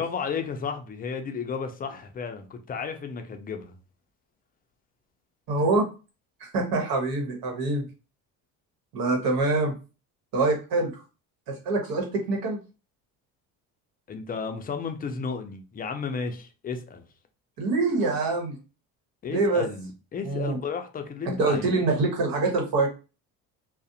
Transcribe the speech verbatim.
برافو عليك يا صاحبي، هي دي الإجابة الصح فعلا، كنت عارف إنك هتجيبها. هو حبيبي حبيبي. لا تمام. طيب حلو. أسألك سؤال تكنيكال. أنت مصمم تزنقني يا عم، ماشي اسأل. ليه يا عم؟ ليه اسأل بس؟ اسأل مم. براحتك اللي أنت أنت قلت لي عايزه. إنك ليك في الحاجات الفايت.